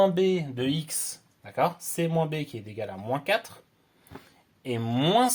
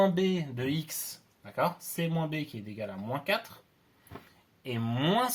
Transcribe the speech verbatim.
b de x, d'accord, c moins b qui est égal à moins quatre, et moins